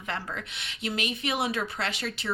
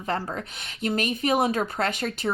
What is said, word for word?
November. You may feel under pressure to